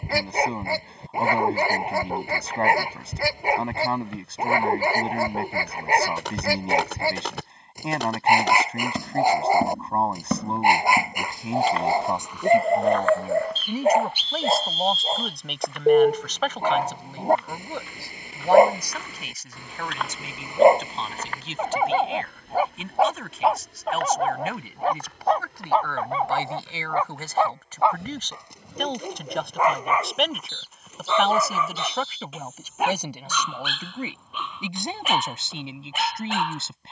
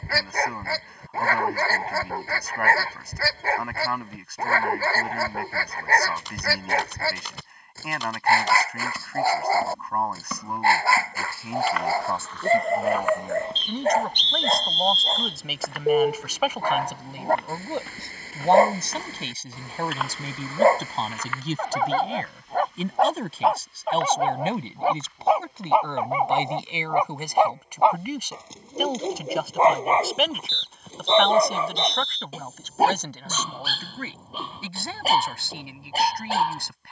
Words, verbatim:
and soon a very is going to be described at first, on account of the extraordinary glittering mechanism I saw busy in the excavation, and on account of the strange creatures that were crawling slowly and painfully across the thick mold beneath. The need to replace the lost goods makes a demand for special kinds of labor or goods. While in some cases inheritance may be looked upon as a gift to the heir, in other cases, elsewhere noted, it is partly earned by the heir who has helped to produce it. Held to justify the expenditure, the fallacy of the destruction of wealth is present in a smaller degree. Examples are seen in the extreme use of